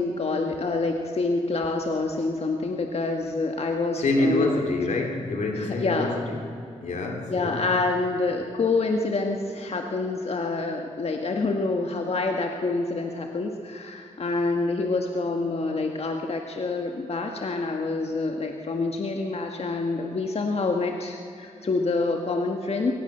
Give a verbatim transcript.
in call, uh, like same class or same something because uh, I was, Same uh, university, right? You were in the same yeah, university. Yeah. yeah, So, and uh, coincidence happens. Uh, like I don't know how why that coincidence happens, and he was from uh, like architecture batch, and I was uh, like from engineering batch, and we somehow met through the common friend.